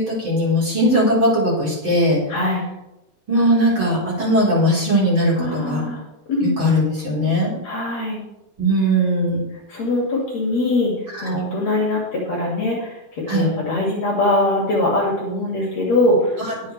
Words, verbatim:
いう時にもう心臓がバクバクして、もうなんか頭が真っ白になることがよくあるんですよね。うーん。その時に、ま、はい。大人になってからね、結構はい。やっぱ大事な場ではあると思うんですけど、はい。